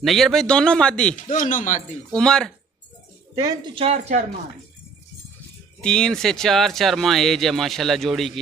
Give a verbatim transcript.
नैयर भाई दोनों मादी दोनों मादी उम्र तीन तो चार चार माह तीन से चार चार माह एज है माशाल्लाह जोड़ी की।